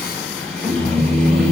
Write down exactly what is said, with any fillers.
(no speech)